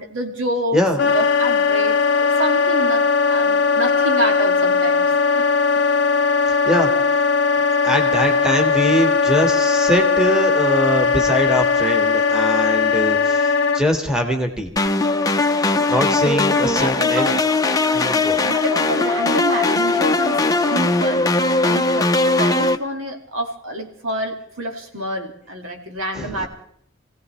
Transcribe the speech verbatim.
The jokes, Yeah, the heartbreaks, something not, uh, nothing at all sometimes. yeah. At that time, we just sit uh, beside our friend and uh, just having a tea, not saying a sing any single word. And family was a simple, like life on a, of like fall full of small and like random